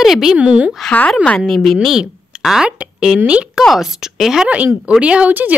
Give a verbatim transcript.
रे भी मु हार मानिबिनी एट एनी कॉस्ट। एहार ओडिया होउची